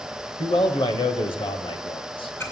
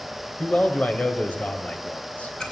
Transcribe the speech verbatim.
Who all do I know those dog-like ones?